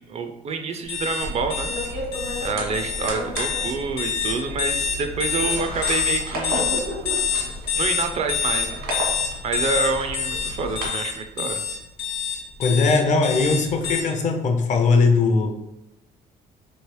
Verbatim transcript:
O, o início de Dragon Ball, né? Ali a história do Goku e tudo, mas depois eu acabei meio que não indo atrás mais, né? Mas é um anime muito foda, eu também acho muito da hora. Pois é, não, aí eu, isso que eu fiquei pensando quando tu falou ali do,